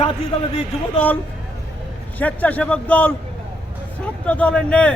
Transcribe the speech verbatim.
জাতীয়তাবাদী যুবদল, স্বেচ্ছাসেবক দল, ছাত্র দলের নেই।